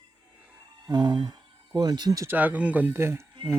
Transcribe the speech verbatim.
어, 그거는 진짜 작은 건데, 어,